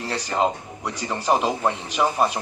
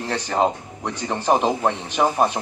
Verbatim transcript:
嘅時候，會自動收到運營商發送